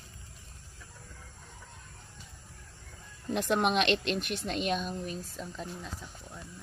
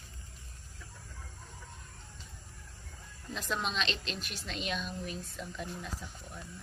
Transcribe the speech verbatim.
Nasa mga eight inches na iyahang wings ang kanina sa kuan.